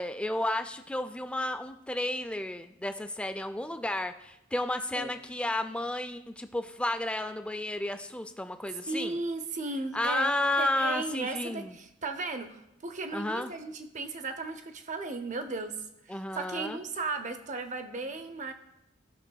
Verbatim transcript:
Eu acho que eu vi uma, um trailer dessa série em algum lugar. Tem uma cena que a mãe, tipo, flagra ela no banheiro e assusta, uma coisa sim, assim? Sim, sim. Ah, é, tem, sim, sim. Tem... Tá vendo? Porque no uh-huh. início a gente pensa exatamente o que eu te falei. Meu Deus. Uh-huh. Só que quem não sabe, a história vai bem mais...